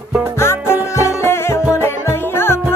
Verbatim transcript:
(no speech)